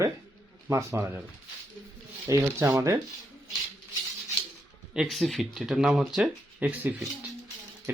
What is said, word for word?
মাছ মারা যাবে। এই হচ্ছে আমাদের এক্সিফিট, এটার নাম হচ্ছে এক্সিফিট।